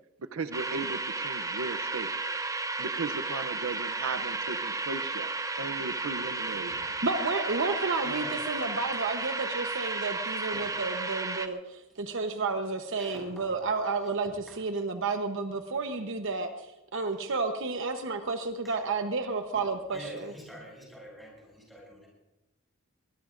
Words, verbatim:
because we're able to change where it stays. Because the final judgment hasn't taken place yet. Only a preliminary one. But what, what if when I read this in the Bible, I get that you're saying that these are what the, the, the, the church fathers are saying, but I, I would like to see it in the Bible. But before you do that, um, Tro, can you answer my question? Because I, I did have a follow-up question. Yeah, he started, he started rambling. He started doing it.